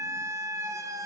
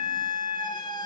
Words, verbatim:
(no speech)